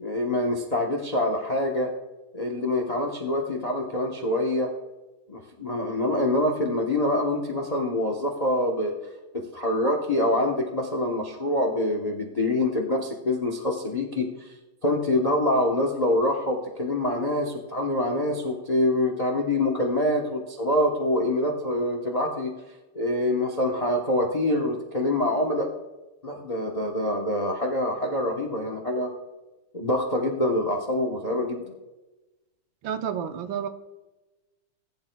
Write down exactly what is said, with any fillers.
ما نستعجلش على حاجة، اللي ما يتعملش دلوقتي يتعمل كمان شوية. ما- إنما إنما في المدينة بقى، وأنت مثلا موظفة ب- بتتحركي، أو عندك مثلا مشروع ب- ب- بتديريه أنت بنفسك، بيزنس خاص بيكي، فأنت ضالعة ونازلة وراحة، وبتتكلمي مع ناس وبتتعاملي مع ناس وبتعملي مكالمات واتصالات وإيميلات، آه، تبعتي آه، مثلا ح- فواتير، وتتكلمي مع عملاء. لا، ده ده ده ده حاجة حاجة رهيبة، يعني حاجة ضغطة جدا للأعصاب ومتعبة جدا. اه طبعا، اه طبعا.